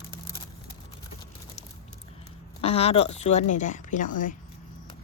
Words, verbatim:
มาหาดอกสวนนี่แหละพี่น้องเอ้ย